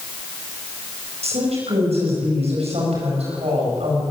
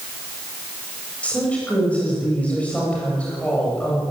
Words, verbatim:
Such goods as these are sometimes called